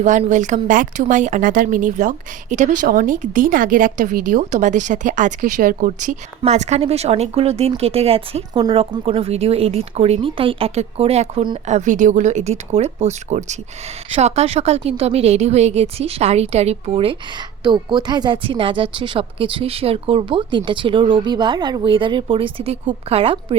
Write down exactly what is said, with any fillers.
Everyone welcome back to my another mini blog. এটা বেশ অনেক দিন আগের একটা ভিডিও তোমাদের সাথে আজকে শেয়ার করছি। মাঝখানে বেশ অনেকগুলো দিন কেটে গেছে, কোনো রকম কোনো ভিডিও এডিট করিনি, তাই এক এক করে এখন ভিডিওগুলো এডিট করে পোস্ট করছি। সকাল সকাল কিন্তু আমি রেডি হয়ে গেছি শাড়ি টাড়ি পরে। তো কোথায় যাচ্ছি না যাচ্ছি সব কিছুই শেয়ার করব। দিনটা ছিল রবিবার আর ওয়েদারের পরিস্থিতি খুব খারাপ।